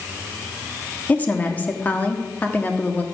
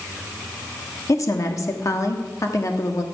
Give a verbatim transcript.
It's no matter, said Polly, hopping up with a look